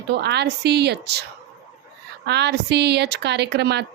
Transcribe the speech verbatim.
तो R C H R C H कार्यक्रमात